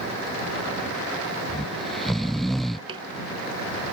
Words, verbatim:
(no speech)